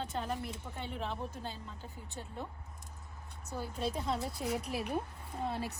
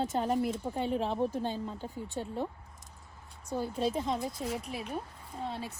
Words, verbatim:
చాలా మిరపకాయలు రాబోతున్నాయి అన్నమాట ఫ్యూచర్లో. సో ఇప్పుడైతే హార్వెస్ట్ చేయట్లేదు, నెక్స్ట్